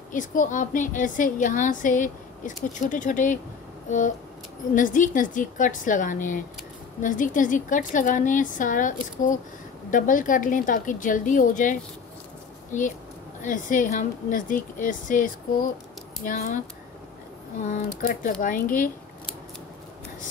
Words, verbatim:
इसको आपने ऐसे यहाँ से इसको छोटे छोटे नज़दीक नज़दीक कट्स लगाने हैं, नज़दीक नज़दीक कट्स लगाने हैं। सारा इसको डबल कर लें ताकि जल्दी हो जाए। ये ऐसे हम नज़दीक ऐसे इसको यहाँ कट लगाएंगे।